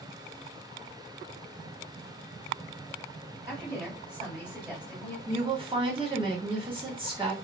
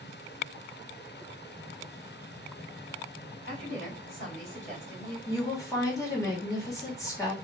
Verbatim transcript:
You will find it a magnificent Scott